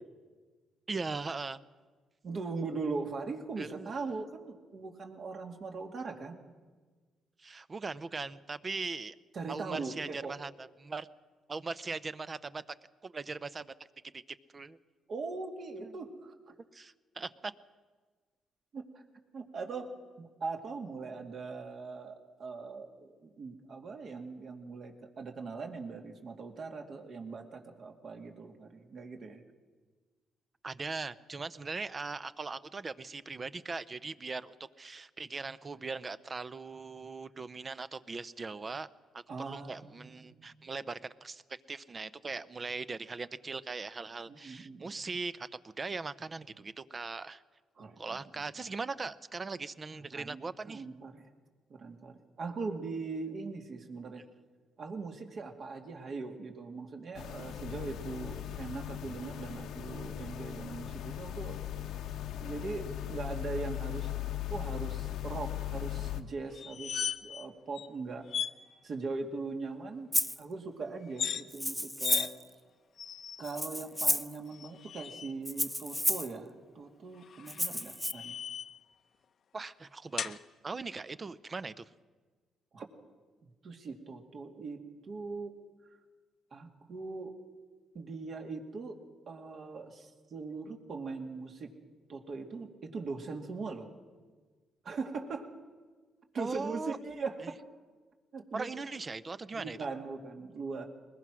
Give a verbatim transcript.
Iya, heeh. Tunggu dulu, Fahri kok bisa tahu? Kan bukan orang Sumatera Utara kan? Bukan, bukan. Tapi Cari tahu tahu, Marsia kepo. Jerman Hatta. Mar Au Marsia Jerman Hatta Batak. Aku belajar bahasa Batak dikit-dikit tuh. Oh gitu. Atau atau mulai ada eh, apa yang yang mulai ke- ada kenalan yang dari Sumatera Utara atau yang Batak atau apa gitu loh, Fahri. Nggak gitu ya? Ada, cuman sebenarnya uh, kalau aku tuh ada misi pribadi Kak. Jadi biar untuk pikiranku biar nggak terlalu dominan atau bias Jawa, aku perlu kayak Ah, men- melebarkan perspektif. Nah itu kayak mulai dari hal yang kecil kayak hal-hal mm, mm, mm. musik atau budaya, makanan gitu-gitu Kak. Keren, Kalau keren, Kak Aziz keren. gimana Kak? Sekarang lagi seneng dengerin Keren, lagu apa nih? keren, Fahri. Keren, Fahri. Aku lebih ini sih sebenarnya. Aku musik sih apa aja hayo gitu. Maksudnya eh, sejauh itu enak aku dengar dan aku enjoy dengan musik itu aku jadi nggak ada yang harus oh harus rock, harus jazz, harus eh, pop enggak. Sejauh itu nyaman, aku suka aja itu musik kayak kalau yang paling nyaman banget tuh kayak si Toto ya. Toto pernah dengar nggak, Fahri? Wah, aku baru tahu ini Kak. Itu gimana itu? Wah, itu si Toto itu aku dia itu eh, seluruh pemain musik Toto itu itu dosen semua loh. Dosen Oh, musiknya ya. eh, orang Indonesia itu atau gimana itu? Bukan, bukan luar.